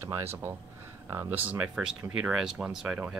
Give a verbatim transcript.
customizable. Um, this is my first computerized one, so I don't have